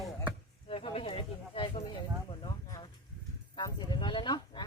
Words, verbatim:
เออเขาไม่เห็นกินใช่ก็ไม่เห็นกินหมดเนาะนะคะตามเสร็จเรียบร้อยแล้วเนาะ